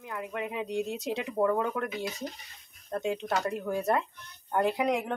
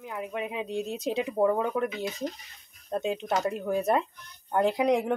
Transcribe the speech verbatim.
আমি আরেকবার এখানে দিয়ে দিয়েছি, এটা একটু বড় বড় করে দিয়েছি যাতে একটু তাড়াতাড়ি হয়ে যায়। আর এখানে এগুলো